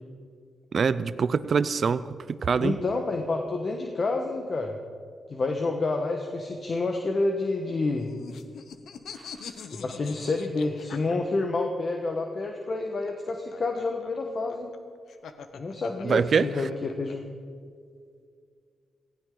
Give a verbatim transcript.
É de pouca tradição, complicado, hein? Então, pai, empatou dentro de casa, hein, cara? Que vai jogar lá, esse, esse time, eu acho que ele é de, de- acho que é de Série B. Se não firmar o pega lá, perde pra ele lá e é desclassificado já na primeira fase, hein? Eu nem sabia Vai o quê? que, cara, que ia ter.